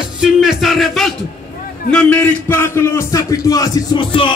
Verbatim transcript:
Si mais sa révolte ne mérite pas que l'on s'apitoie sur son sort.